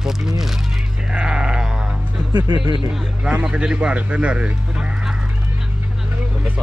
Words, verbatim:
kopinya. Ya. Lama kan jadi bartender ya.